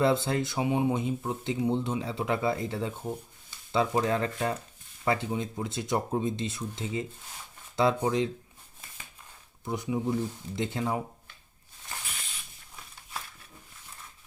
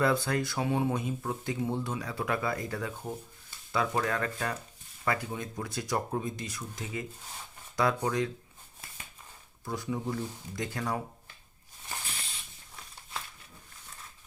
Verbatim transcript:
ব্যবসায়ী সমর মহিম প্রত্যেক মূলধন এত টাকা, এটা দেখো। তারপরে আর একটা পাটিগণিত পড়েছে চক্রবৃদ্ধি সুদ থেকে। তারপরে প্রশ্নগুলো দেখে নাও।